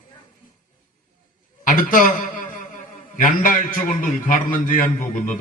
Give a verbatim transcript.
അടുത്ത രണ്ടാഴ്ച കൊണ്ട് ഉദ്ഘാടനം ചെയ്യാൻ പോകുന്നത്